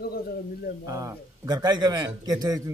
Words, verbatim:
घर का ही कमें